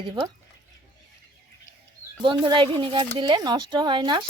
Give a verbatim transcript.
দিব। বন্ধুরা, এই ভিনেগার দিলে নষ্ট হয় না,